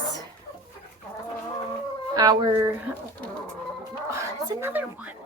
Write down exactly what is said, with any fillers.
our, oh, it's another one.